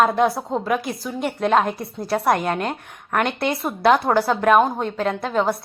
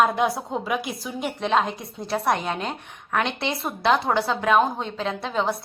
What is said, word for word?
अर्ध असं खोबरं किसून घेतलेलं आहे किसणीच्या साह्याने आणि ते सुद्धा थोडंसं ब्राऊन होईपर्यंत व्यवस्थित